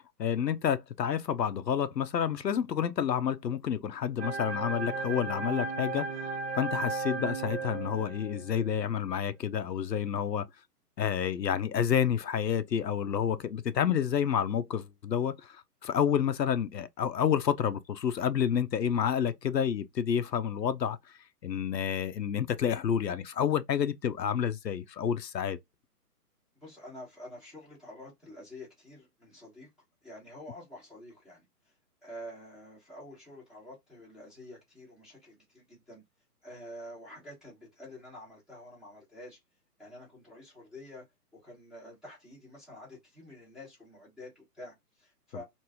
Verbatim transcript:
إن أنت تتعافى بعد غلط مثلًا، مش لازم تكون أنت اللي عملته، ممكن يكون حد مثلًا عمل لك هو اللي عمل لك حاجة، فأنت حسّيت بقى ساعتها إن هو إيه، إزاي ده يعمل معايا كده، أو إزاي إن هو آآ يعني أذاني في حياتي، أو اللي هو ك بتتعامل إزاي مع الموقف دوّة في أول مثلًا آآ أو أول فترة بالخصوص قبل إن أنت إيه، ما عقلك كده يبتدي يفهم الوضع إن إن أنت تلاقي حلول، يعني في أول حاجة دي بتبقى عاملة إزاي، في أول الساعات؟ بُص، أنا في أنا في شغلي اتعرّضت للأذية كتير من صديق، يعني هو أصبح صديق يعني. آآ في أول شغل اتعرّضت لأذية كتير ومشاكل كتير جدًا، آآ وحاجات كانت بتتقال إن أنا عملتها وأنا ما عملتهاش. يعني أنا كنت رئيس وردية وكان تحت إيدي مثلًا عدد كتير من الناس والمعدات وبتاع. ف